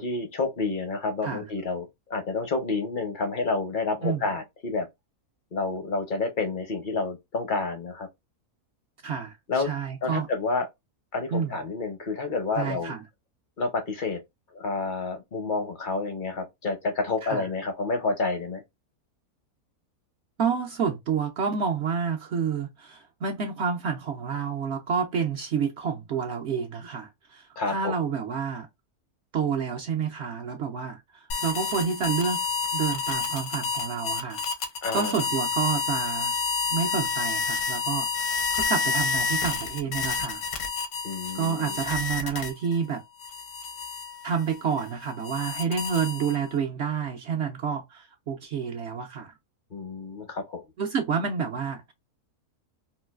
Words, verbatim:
ที่โชคดีอะนะครับว่าบางทีเราอาจจะต้องโชคดีนิดหนึ่งทำให้เราได้รับโอกาสที่แบบเราเราจะได้เป็นในสิ่งที่เราต้องการนะครับ ค่ะแล้วใช่แล้วก็ถ้าเกิดว่าอันนี้ผมอืมถามนิดหนึ่งคือถ้าเกิดว่าเราได้ค่ะเราปฏิเสธอ่ามุมมองของเขาอย่างเงี้ยครับจะจะกระทบอะไรไหมค่ะ ครับเขาไม่พอใจเลยไหมก็ส่วนตัวก็มองว่าคือมันเป็นความฝันของเราแล้วก็เป็นชีวิตของตัวเราเองอะค่ะถ้าเราครับผมแบบว่าโตแล้วใช่ไหมคะแล้วแบบว่าเราก็ควรที่จะเลือกเดินตามความฝันของเราอะค่ะก็ส่วนอาตัวก็จะไม่สนใจค่ะแล้วก็ก็กลับไปทำงานที่ต่างประเทศเนี่ยแหละค่ะอืก็อาจจะมทำงานอะไรที่แบบทำไปก่อนน่ะค่ะแบบว่าให้ได้เงินดูแลตัวเองได้แค่นั้นก็โอเคแล้วอะค่ะ อืมครับผมรู้สึกว่ามันแบบว่า